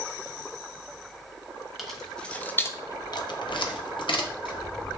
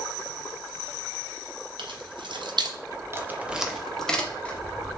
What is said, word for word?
(no speech)